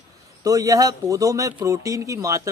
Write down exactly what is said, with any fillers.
तो यह पौधों में प्रोटीन की मात्रा